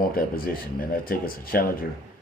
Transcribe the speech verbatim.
want that position, man. I take us a challenger